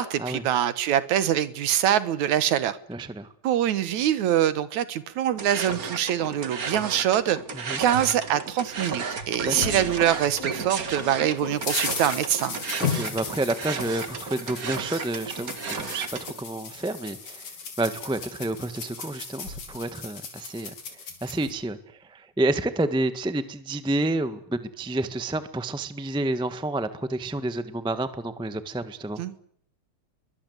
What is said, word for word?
et Ah puis, ouais. ben, tu apaises avec du sable ou de la chaleur. La chaleur. Pour une vive, heu, donc là, tu plonges la zone touchée dans de l'eau bien chaude, Mmh mh. quinze à trente minutes et si la D'accord. douleur reste forte, bah, là, il vaut mieux consulter un médecin. OK, bah, après à la plage, heu, pour trouver de l'eau bien chaude, heu, je t'avoue que je sais pas trop comment faire, mais bah, du coup, ouais, peut-être aller au poste de secours justement, ça pourrait être, heu, assez, heu, assez utile, ouais. Et est-ce que tu as des tu sais, des petites idées ou même des petits gestes simples pour sensibiliser les enfants à la protection des animaux marins pendant qu'on les observe justement? Mmh.